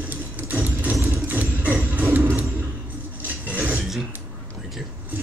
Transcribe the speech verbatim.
All right, it's easy. Thank you.